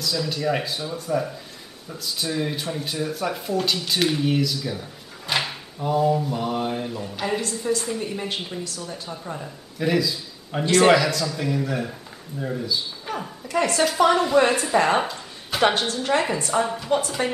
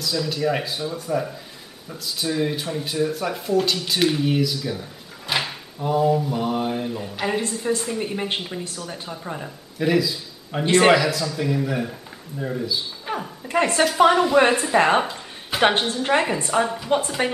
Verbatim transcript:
seventy-eight, so what's that? That's two twenty-two, it's like forty-two years ago. Oh my Lord. And it is the first thing that you mentioned when you saw that typewriter? It is. I knew said, I had something in there. There it is. Oh, okay. So final words about Dungeons and Dragons. I, what's it been